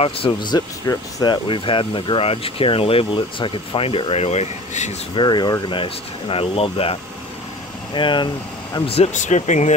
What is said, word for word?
Box of zip strips that we've had in the garage. Karen labeled it so I could find it right away. She's very organized and I love that. And I'm zip stripping this.